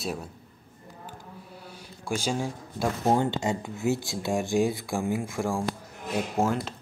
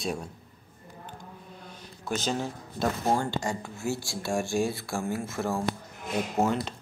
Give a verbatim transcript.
seven. Question है, the point at which the rays coming from a point